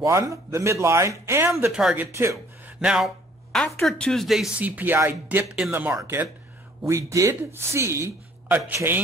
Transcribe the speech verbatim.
one, the midline, and the target two. Now, after Tuesday's C P I dip in the market, we did see a change